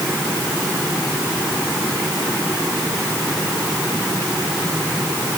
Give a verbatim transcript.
(no speech)